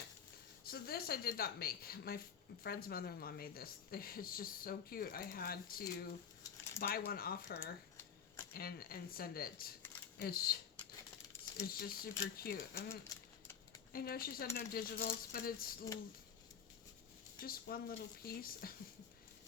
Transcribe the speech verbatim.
So this I did not make. My friend's mother-in-law made this. It's just so cute. I had to buy one off her and and send it. It's it's just super cute. I mean, I know she said no digitals, but it's just one little piece.